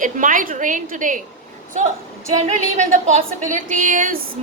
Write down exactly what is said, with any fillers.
it might rain today. So generally when the possibility is